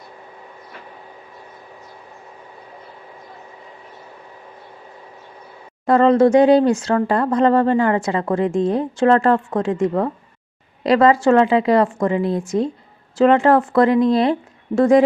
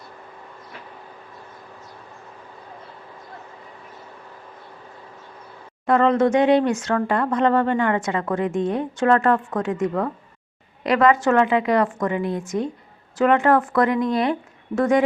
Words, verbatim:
তরল দুধের এই মিশ্রণটা ভালোভাবে নাড়াচাড়া করে দিয়ে চুলাটা অফ করে দিব। এবার চুলাটাকে অফ করে নিয়েছি। চুলাটা অফ করে নিয়ে দুধের